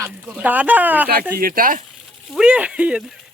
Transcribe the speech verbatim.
দাদা এটা কি এটা